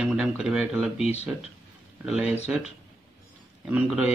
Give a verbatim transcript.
time time करवा ये B set ए set M